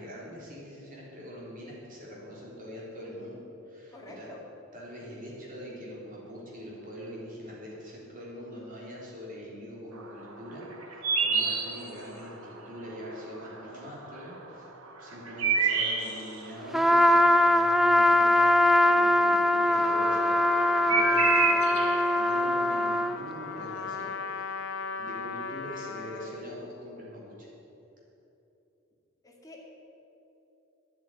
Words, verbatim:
Claro que sí, instituciones precolombinas que se reconocen todavía en todo el mundo. Mira, Correcto. tal vez el hecho de que los mapuches y los pueblos indígenas de este sector del mundo no hayan sobrevivido como cultura, por no haber tenido grandes estructuras y haber sido más nómadas, simplemente se hayan eliminado porque como te mencioné anteriormente, hubo un retraso de cultura y celebración a los costumbres mapuches. Es que